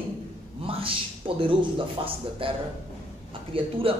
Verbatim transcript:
mais poderoso da face da terra, a criatura